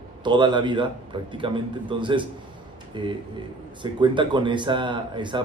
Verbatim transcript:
toda la vida prácticamente. Entonces eh, eh, se cuenta con esa, esa